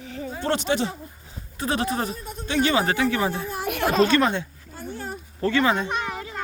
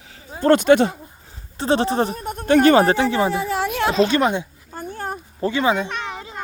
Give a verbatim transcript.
부러져 뜯어 뜯어도 뜯어도 땡기면 안돼 땡기면 안돼 보기만 해 보기만 해